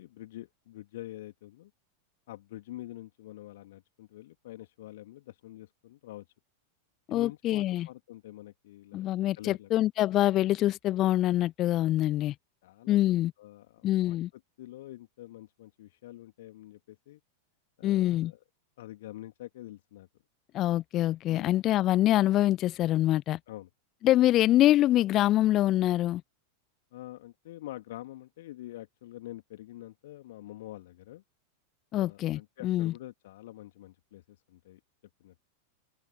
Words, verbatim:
Bridge bridge ఏదైతే ఉందో, ఆ బ్రిడ్జ్ మీద నుంచి మనం అలా నడుచుకుంటూ వెళ్లి పైన శివాలయంలో దర్శనం చేసుకొని రావచ్చు. కింద నుంచి ఓకే. వాటర్ పారుతుంటాయి మనకి ఇలా అబ్బా! మీరు చెప్తూ సెలయేరులాగా. ఉంటే అబ్బా! వెళ్లి చూస్తే బావుండన్నట్టుగా ఉందండి. చాలా అసలు హ్మ్. ఆహ్, హ్మ్. ప్రకృతిలో ఇంత మంచి మంచి విషయాలుంటాయని జెప్పేసి హ్మ్. ఆహ్, అది గమనించాకే తెలుసు నాకు. ఓకే. ఓకే. అంటే అవన్నీ అనుభవించేసారనమాట. అవును. అంటే మీరు ఎన్నేళ్ళు మీ గ్రామంలో ఉన్నారు? ఆ! అంటే మా గ్రామం అంటే ఇది యాక్చువల్‌గా నేను పెరిగిందంతా మా అమ్మమ్మ వాళ్ళ దగ్గర. ఆహ్, ఓకే. అంటే అక్కడ హ్మ్. గూడా చాలా మంచి మంచి ప్లేసెస్ ఉంటాయి చెప్పినట్టు.